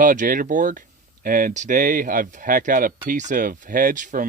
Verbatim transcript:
Uh, Jaderborg, and today I've hacked out a piece of hedge from